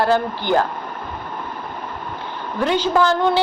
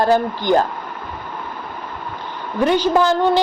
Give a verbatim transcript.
आरंभ किया। वृषभानु ने